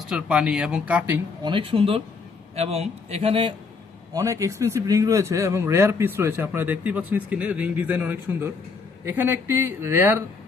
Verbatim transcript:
পানি এবং কাটিং অনেক সুন্দর এবং এখানে অনেক এক্সপেন্সিভ রিং রয়েছে এবং রেয়ার পিস রয়েছে। আপনারা দেখতেই পাচ্ছেন স্ক্রিনে রিং ডিজাইন অনেক সুন্দর। এখানে একটি রেয়ার